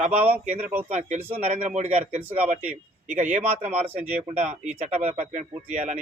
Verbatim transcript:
ప్రభావం కేంద్ర ప్రభుత్వానికి తెలుసు, నరేంద్ర మోడీ గారికి తెలుసు. కాబట్టి ఇక ఏమాత్రం ఆలస్యం చేయకుండా ఈ చట్టబద్ధ ప్రక్రియను పూర్తి చేయాలని